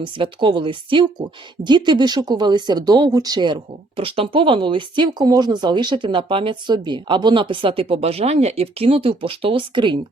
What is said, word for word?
святкову листівку, діти вишукувалися в довгу чергу. Проштамповану листівку можна залишити на пам'ять собі, або написати побажання і вкинути в поштову скриньку.